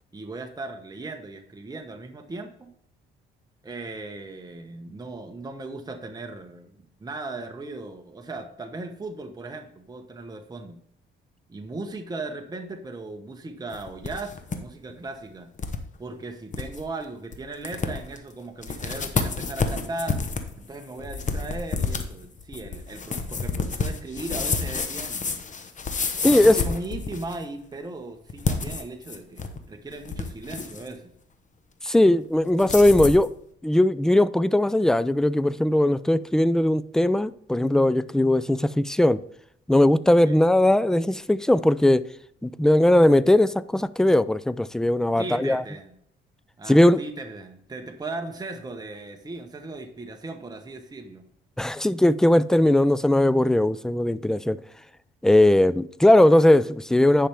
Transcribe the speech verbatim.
y voy a estar leyendo y escribiendo al mismo tiempo, eh, no, no me gusta tener nada de ruido. O sea, tal vez el fútbol, por ejemplo, puedo tenerlo de fondo. Y música de repente, pero música o jazz o música clásica. Porque si tengo algo que tiene letra, en eso como que mi cerebro quiere empezar a cantar, entonces me voy a distraer y eso. Sí, el, el, porque el proceso de escribir a veces es bien. Sí, es muy íntima ahí, pero sí también el hecho de que requiere mucho silencio a veces. Sí, me, me pasa lo mismo. Yo, yo, yo iría un poquito más allá. Yo creo que, por ejemplo, cuando estoy escribiendo de un tema, por ejemplo, yo escribo de ciencia ficción. No me gusta ver nada de ciencia ficción porque me dan ganas de meter esas cosas que veo. Por ejemplo, si veo una Sí, te, batalla, te, si veo, ajá, un- sí, te, te, te puede dar un sesgo de, sí, un sesgo de inspiración, por así decirlo. sí, qué, qué buen término, no se me había ocurrido, un sesgo de inspiración. Eh, claro, entonces, si veo una